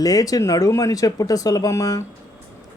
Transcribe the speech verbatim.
లేచి నడుమని చెప్పుట సులభమా?